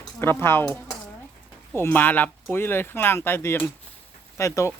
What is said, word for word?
กระเพราโอ้มาหลับปุ๋ยเลยข้างล่างใต้เตียงใต้โต๊ะ